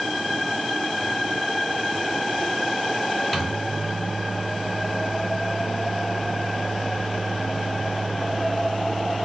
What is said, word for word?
(no speech)